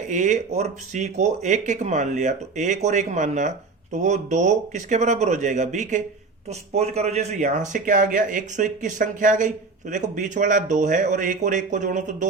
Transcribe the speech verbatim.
ए और सी को एक एक मान लिया, तो एक और एक मानना, तो वो दो किसके बराबर हो जाएगा, बी के। तो सपोज करो जैसे यहां से क्या आ गया, एक सौ इक्कीस संख्या आ गई, तो देखो बीच वाला दो है और एक और एक को जोड़ो तो दो